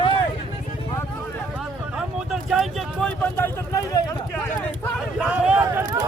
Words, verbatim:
हम उधर जाएंगे, कोई बंदा इधर नहीं रहेगा।